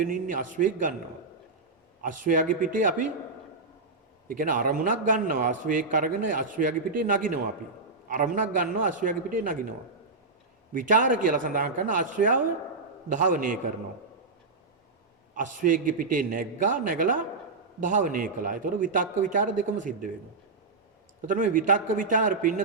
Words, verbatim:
ඉන්නේ අශ්වයෙක් ගන්නවා. අශ්වයාගේ පිටේ අපි ඒ කියන්නේ අරමුණක් ගන්නවා. අශ්වයෙක් අරගෙන අශ්වයාගේ පිටේ නගිනවා අපි. අරමුණක් ගන්නවා අශ්වයාගේ පිටේ නගිනවා. විචාර කියලා සඳහන් කරන අශ්වයාව ධාවනය කරනවා. අශ්වයෙක්ගේ පිටේ නැග්ගා නැගලා ධාවනය කළා. ඒතකොට විතක්ක ਵਿਚාර දෙකම සිද්ධ වෙනවා. එතන මේ විතක්ක ਵਿਚාර පින්න